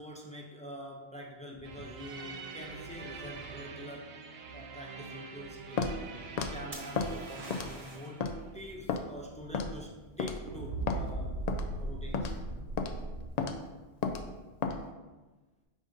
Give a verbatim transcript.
Sports make uh, practical because you can see result regular uh, practice improves skill. It can motivate uh, student to stick to uh, routines.